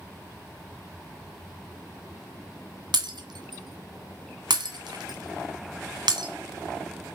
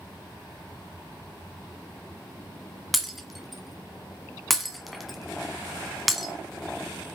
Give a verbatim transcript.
(no speech)